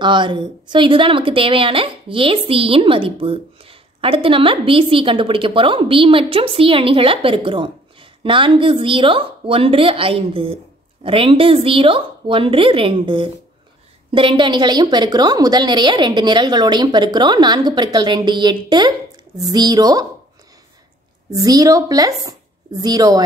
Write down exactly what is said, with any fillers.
ஆறு. ஸோ இதுதான் நமக்கு தேவையான ஏசியின் மதிப்பு. அடுத்து நம்ம பிசி கண்டுபிடிக்க போகிறோம். பி மற்றும் சி அணிகளை பெருக்கிறோம். நான்கு ஜீரோ ஒன்று ஐந்து, ரெண்டு ஜீரோ ஒன்று ரெண்டு. இந்த ரெண்டு அணிகளையும் பெருக்கிறோம். முதல் நிறைய ரெண்டு நிரல்களோடையும் பெருக்கிறோம். நான்கு பெருக்கல் ரெண்டு எட்டு, ஜீரோ, ஜீரோ பிளஸ் ஜீரோ